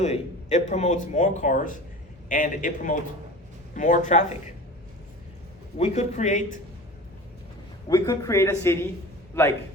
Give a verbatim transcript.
It promotes more cars and it promotes more traffic. We could create, we could create a city like